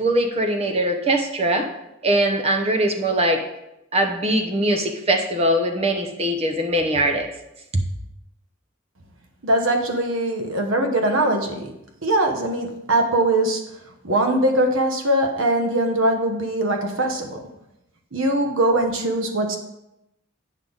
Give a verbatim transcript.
fully coordinated orchestra, and Android is more like a big music festival with many stages and many artists. That's actually a very good analogy. Yes, I mean, Apple is one big orchestra and the Android will be like a festival. You go and choose what's